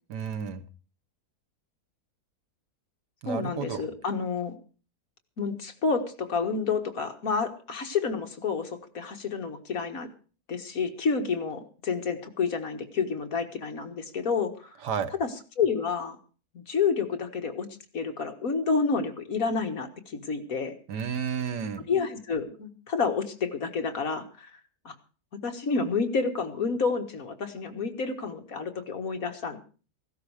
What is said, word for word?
うーん。そうなるなんです。ほど。あの、もうスポーツとか運動とか、まあ、走るのもすごい遅くて、走るのも嫌いなんですし、球技も全然得意じゃないんで、球技も大嫌いなんですけど、はい。ただスキーは重力だけで落ち着けるから、運動能力いらないなって気づいて、うーん。とりあえず、ただ落ちてくだけだから、あ、私には向いてるかも、運動音痴の私には向いてるかもってある時思い出したん